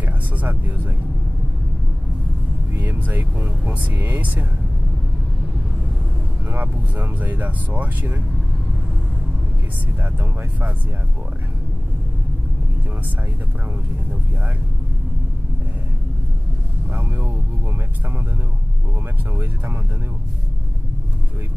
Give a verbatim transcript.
Graças a Deus aí. Viemos aí com consciência. Não abusamos aí da sorte, né? O que esse cidadão vai fazer agora? Aqui tem uma saída pra onde? Rodoviário. É. Mas o meu Google Maps tá mandando eu. Google Maps não, o Waze tá mandando eu. eu ir